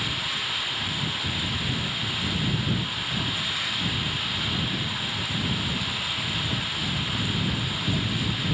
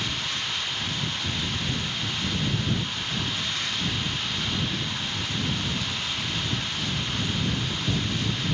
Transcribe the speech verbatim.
(no speech)